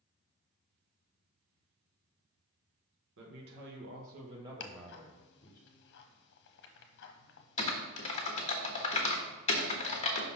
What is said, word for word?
Let me tell you also of another matter, which